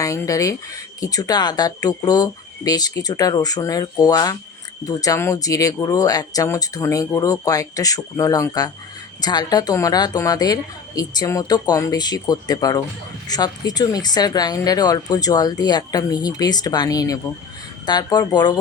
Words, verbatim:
গ্রাইন্ডারে কিছুটা আদার টুকরো, বেশ কিছুটা রসুনের কোয়া, দু চামচ জিরে গুঁড়ো, এক চামচ ধনে গুঁড়ো, কয়েকটা শুকনো লঙ্কা। ঝালটা তোমরা তোমাদের ইচ্ছে মতো কম বেশি করতে পারো। সব কিছু মিক্সার গ্রাইন্ডারে অল্প জল দিয়ে একটা মিহি পেস্ট বানিয়ে নেব। তারপর বড়